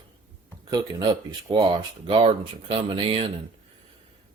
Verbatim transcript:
cooking uppy squash. The gardens are coming in, and